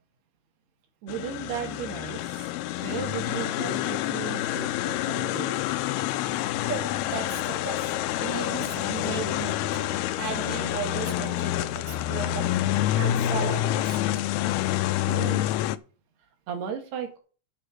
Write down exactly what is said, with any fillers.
Wouldn't that be nice? Where would you like to see Well, that's the possibility sound very nice. I'd be always wanted to explore Amalfi Coast. Amalfi